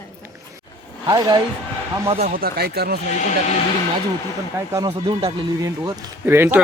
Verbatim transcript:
Hi guys, हा माझा होता. काही कारणास्तव विकून टाकली बिल्डिंग माझी होती, पण काही कारणास्तव देऊन टाकलेली रेंटवर रेंट